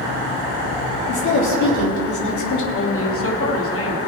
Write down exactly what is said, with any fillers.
Instead of speaking to his next question. So far his name